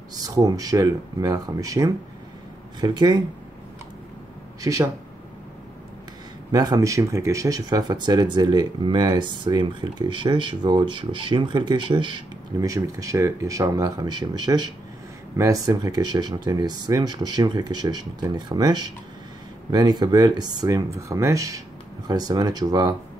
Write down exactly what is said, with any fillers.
סכום של מאה וחמישים חלקי שישה. מאה וחמישים חלקי שש, אפשר לפצל את זה ל-מאה ועשרים חלקי שש ועוד שלושים חלקי שש, למי שמתקשה ישר מאה וחמישים ושש. מאה ועשרים חלקי שש נותן לי עשרים, שלושים חלקי שש נותן לי חמש, ואני אקבל עשרים וחמש. נוכל לסמן את תשובה